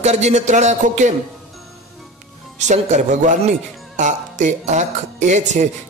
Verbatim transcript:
શંકરજીને ત્રણ આંખો કેમ? શંકર ભગવાનની આ તે આંખ એ છે